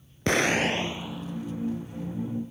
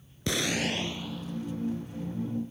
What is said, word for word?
(no speech)